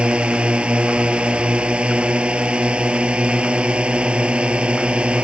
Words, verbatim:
(no speech)